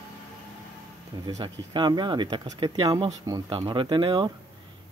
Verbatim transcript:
Entonces aquí cambia, ahorita casqueteamos, montamos retenedor